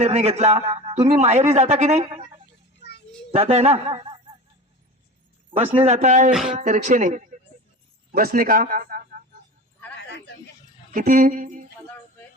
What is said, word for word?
निर्णय घेतला, तुम्ही माहेरी जाता की नाही? जाताय ना? बसने जाताय तर रिक्षेने? बसने का? किती?